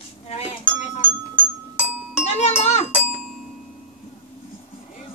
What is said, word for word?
A ver, ¿cómo son? ¡Mira, mi amor!